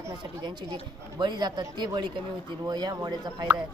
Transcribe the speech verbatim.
त्यांचे जे बळी जातात ते बळी कमी होतील व या मॉडेलचा फायदा आहे